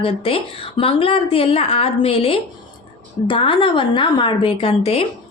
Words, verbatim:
ಆಗುತ್ತೆ. ಮಂಗಳಾರತಿ ಎಲ್ಲ ಆದಮೇಲೆ ದಾನವನ್ನು ಮಾಡಬೇಕಂತೆ.